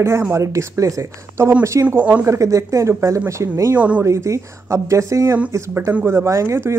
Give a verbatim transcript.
है हमारे डिस्प्ले से। तो अब हम मशीन को ऑन करके देखते हैं। जो पहले मशीन नहीं ऑन हो रही थी, अब जैसे ही हम इस बटन को दबाएंगे तो ये